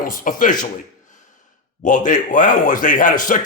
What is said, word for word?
officially. Well, they, well, that was they had a second